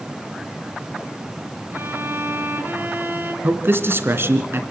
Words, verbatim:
Hope this discretion